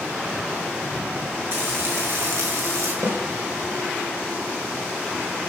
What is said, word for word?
(no speech)